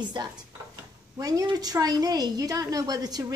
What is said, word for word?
is that when you're a trainee, you don't know whether to